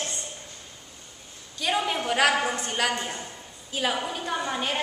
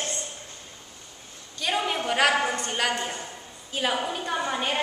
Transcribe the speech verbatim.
Quiero mejorar Bronxilandia y la única manera